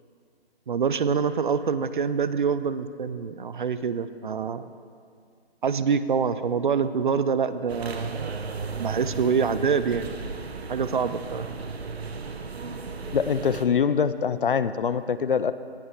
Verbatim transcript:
ما اقدرش ان انا مثلا اوصل مكان بدري وافضل مستني او حاجه كده. ف حاسس بيك طبعا في موضوع الانتظار ده، لا ده بحسه ايه عذاب يعني، حاجه صعبه بصراحه. لا انت في اليوم ده هت- هتعاني طالما انت كده